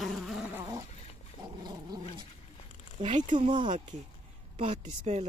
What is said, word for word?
Hai tu Maki, Patti spela.